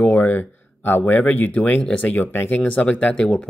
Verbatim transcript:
your uh, wherever you're doing, let's say your banking and stuff like that, they will